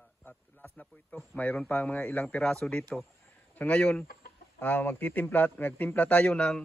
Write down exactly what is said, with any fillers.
At last na po ito. Mayroon pang mga ilang piraso dito. So ngayon, uh, magtitimpla, magtimpla tayo ng